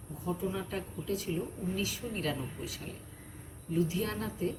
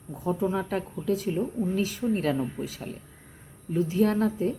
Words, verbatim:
ঘটনাটা ঘটেছিল উনিশশো নিরানব্বই সালে লুধিয়ানাতে